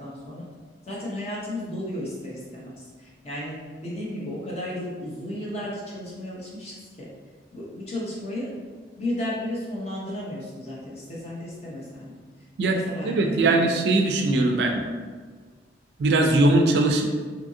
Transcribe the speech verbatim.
sonra zaten hayatımız doluyor ister istemez. Yani dediğim gibi o kadar yıl, uzun yıllardır çalışmaya alışmışız ki bu, bu çalışmayı birdenbire sonlandıramıyorsun zaten istesen de istemesen. Ya, evet, yani şeyi düşünüyorum ben. Biraz yoğun çalışıp